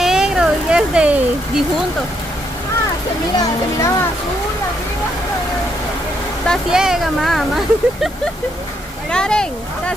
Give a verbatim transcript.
negro y es de disjunto. Ah, se mira, se miraba azul arriba. Está ciega, mamá. Karen, está